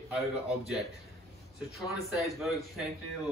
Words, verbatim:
over object. So trying to say it's very technical